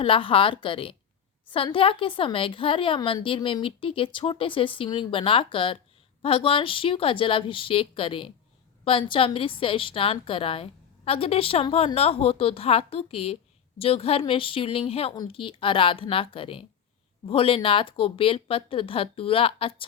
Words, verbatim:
फलाहार करें। संध्या के समय घर या मंदिर में मिट्टी के छोटे से शिवलिंग बनाकर भगवान शिव का जलाभिषेक करें। पंचामृत से स्नान कराएं। अगर ये संभव न हो तो धातु के जो घर में शिवलिंग है उनकी आराधना करें। भोलेनाथ को बेलपत्र, धतूरा, अच्छा